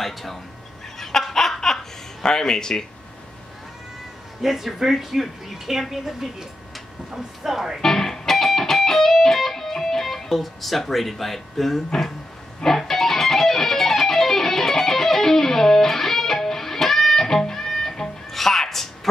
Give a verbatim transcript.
high tone. Alright, Macy. Yes, you're very cute, but you can't be in the video. I'm sorry. Separated by it. Hot!